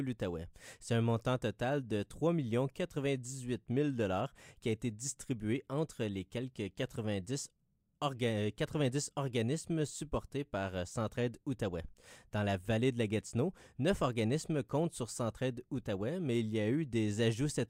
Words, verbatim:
l'Outaouais. C'est un montant total de trois millions quatre-vingt-dix-huit mille dollars qui a été distribué entre les quelques quatre-vingt-dix Orga- quatre-vingt-dix organismes supportés par Centraide Outaouais. Dans la vallée de la Gatineau, neuf organismes comptent sur Centraide Outaouais, mais il y a eu des ajouts cette